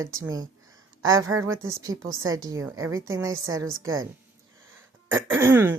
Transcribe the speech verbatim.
said to me, I have heard what this people said to you. Everything they said was good.